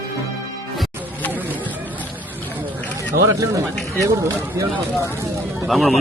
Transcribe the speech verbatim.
ఎవరు అట్లే